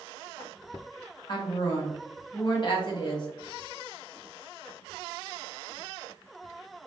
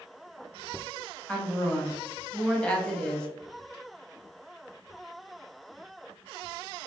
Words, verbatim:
Agron, warned as it is.